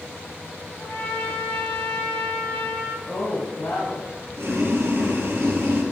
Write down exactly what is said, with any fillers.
Oh, wow.